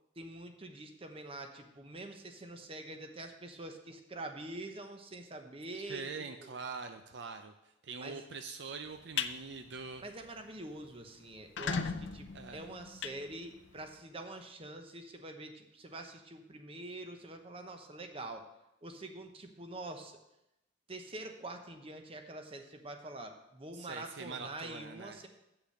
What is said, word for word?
tem muito disso também lá, tipo, mesmo você sendo cego, ainda tem as pessoas que escravizam sem saber. Tem, claro, claro. Tem mas, o opressor e o oprimido. Mas é maravilhoso, assim. É, eu acho que tipo, é. é uma série pra se dar uma chance. Você vai ver, tipo, você vai assistir o primeiro, você vai falar, nossa, legal. O segundo, tipo, nossa. Terceiro, quarto em diante é aquela série que você vai falar, vou maratonar em uma né? se...